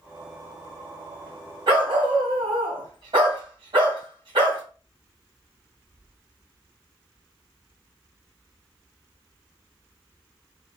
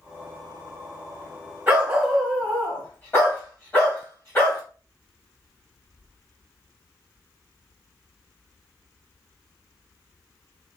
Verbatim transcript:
(no speech)